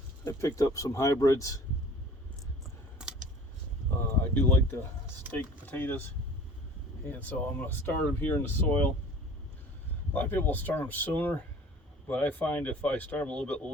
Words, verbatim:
I picked up some hybrids. Uh, I do like the steak potatoes, and so I'm going to start them here in the soil. A lot of people start them sooner, but I find if I start them a little bit